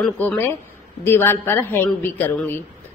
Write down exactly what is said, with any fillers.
उनको मैं दीवार पर हैंग भी करूंगी।